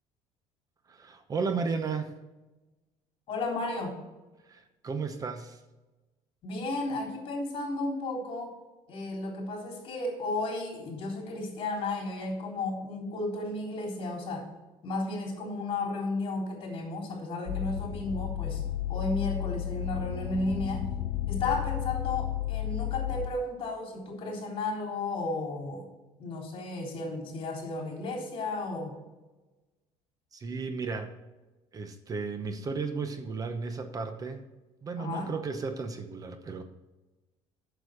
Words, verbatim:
Hola Mariana, Hola Mario, ¿cómo estás? bien, aquí pensando un poco, eh, lo que pasa es que hoy yo soy cristiana y hoy hay como un culto en mi iglesia, o sea, más bien es como una reunión que tenemos, a pesar de que no es domingo, pues hoy miércoles hay una reunión en línea. Estaba pensando en, nunca te he preguntado si tú crees en algo o no sé si, el- si has ido a la iglesia o... Sí, mira, este, mi historia es muy singular en esa parte. Bueno, no creo Ajá, que sea tan singular, pero